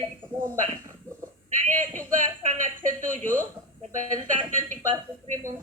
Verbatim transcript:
mengumbar. Saya juga sangat setuju. Sebentar nanti Pak Supri